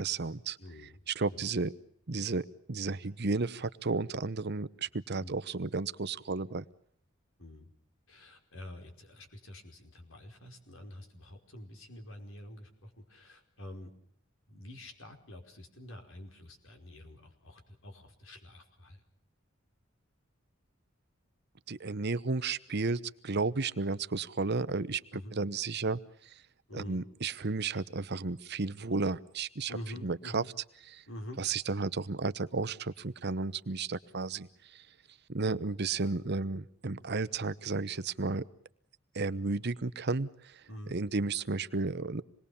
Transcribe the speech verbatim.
besser und ich glaube, diese diese dieser Hygienefaktor unter anderem spielt da halt auch so 'ne ganz große Rolle bei. Mhm. Ja, jetzt, äh, sprichst du ja schon das Intervallfasten an, hast überhaupt so 'n bisschen über Ernährung gesprochen. Ähm, wie stark glaubst du, ist denn der Einfluss der Ernährung auf auch d auch auf das Schlafverhalten? Die Ernährung spielt, glaube ich, 'ne ganz große Rolle. Äh, ich bin Mhm. mir da nicht sicher. Mhm. Ähm, ich fühle mich halt einfach, hm, viel wohler. Ich ich habe viel Mhm, mehr mhm. Kraft, Mhm. was ich dann halt auch im Alltag ausschöpfen kann und mich da quasi, ne, 'n bisschen, ähm, im Alltag, sage ich jetzt mal, ermüdigen kann, Mhm. indem ich zum Beispiel, äh